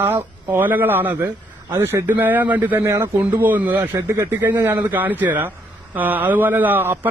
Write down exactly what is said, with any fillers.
ആ ഓലകളാണത്. അത് ഷെഡ് മേയാൻ വേണ്ടി തന്നെയാണ് കൊണ്ടുപോകുന്നത്. ആ ഷെഡ് കെട്ടിക്കഴിഞ്ഞാൽ ഞാനത് കാണിച്ചു തരാം. അതുപോലെ അപ്പ